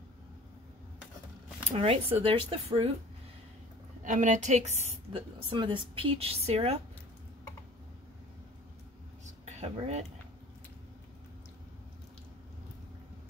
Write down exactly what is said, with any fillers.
All right, so there's the fruit. I'm going to take some of this peach syrup, just cover it,